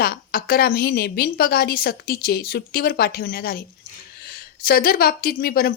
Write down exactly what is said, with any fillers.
अकरा महिने बिनपगारी सक्तीचे सुट्टीवर पाठविण्यात आले. सदर बाबतीत मी परम